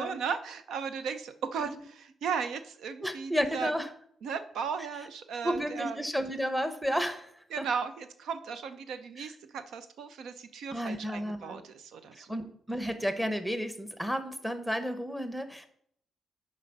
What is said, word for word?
so, ne? Aber du denkst so: „Oh Gott, ja, jetzt irgendwie Ja, dieser, genau. ne, Bauherr, äh, Womöglich der“ ist schon wieder was, ja. Genau, jetzt kommt da schon wieder die nächste Katastrophe, dass die Tür Oh falsch ja. eingebaut ist oder so. Und man hätte ja gerne wenigstens abends dann seine Ruhe, ne?